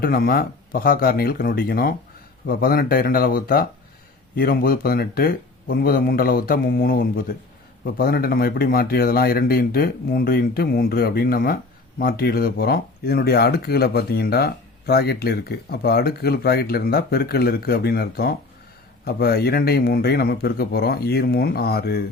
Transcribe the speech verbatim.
நம்ம பகா காரணிகள் கண்டுபிடிக்கணும். இப்போ பதினெட்டு இரண்டால் வகுத்தா இருபது பதினெட்டு, ஒன்பது மூன்றால் வகுத்தா மூணு ஒன்பது. இப்போ பதினெட்டு நம்ம எப்படி மாற்றி எழுதலாம்? இரண்டு இன்ட்டு மூன்று இன்ட்டு மூன்று அப்படின்னு நம்ம மாற்றி எழுத போகிறோம். இதனுடைய அடுக்குகளை பார்த்தீங்கன்னா ப்ராக்கெட்டில் இருக்குது. அப்போ அடுக்குகள் ப்ராக்கெட்டில் இருந்தால் பெருக்கல் இருக்குது அப்படின்னு அர்த்தம். அப்போ இரண்டையும் மூன்றையும் நம்ம பெருக்க போகிறோம். ஈர் மூணு ஆறு.